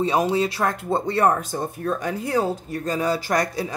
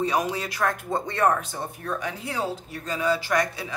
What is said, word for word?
We only attract what we are. So if you're unhealed, you're going to attract an